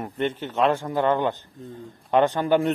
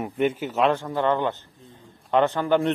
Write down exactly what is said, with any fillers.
Belki Karasanlar arılar. Hmm. Karasanların